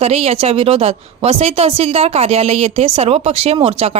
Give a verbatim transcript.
तरे याच्या विरोधात वसई तहसीलदार कार्यालय येथे सर्वपक्षीय मोर्चा